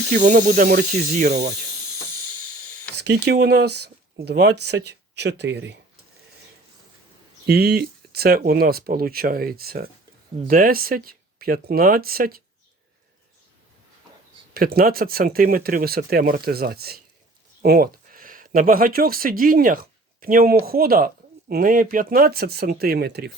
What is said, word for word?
Скільки воно буде амортизувати? Скільки у нас? двадцять чотири. І це у нас виходить десять, п'ятнадцять, п'ятнадцять сантиметрів висоти амортизації. От. На багатьох сидіннях пневмохода не п'ятнадцять сантиметрів,